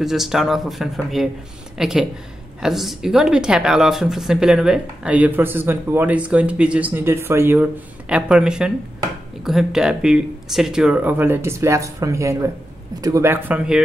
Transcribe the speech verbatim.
just turn off option from here. Okay, as you're going to be tap allow option for simple anyway. Uh, your process is going to be what is going to be just needed for your app permission. You're going to tap you set it your overlay display apps from here anyway. You have to go back from here.